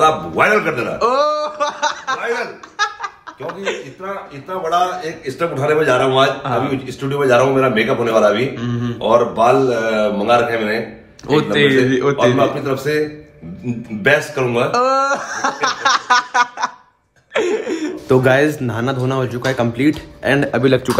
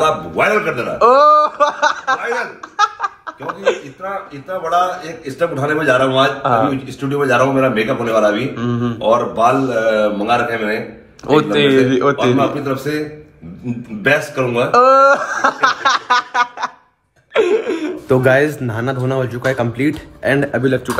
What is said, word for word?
आप वायरल कर देना वायरल, क्योंकि इतना इतना बड़ा एक स्टेप उठाने में जा रहा हूँ आज। अभी स्टूडियो में जा रहा हूँ, मेरा मेकअप होने वाला अभी, और बाल मंगा रखे हैं मैंने, और मैं अपनी तरफ से बेस्ट करूंगा। तो गाइज नहाना धोना हो चुका है कंप्लीट, एंड अभी लग चुका